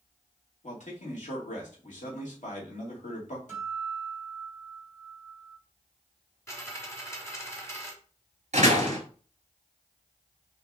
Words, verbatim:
While taking a short rest, we suddenly spied another herd of buck.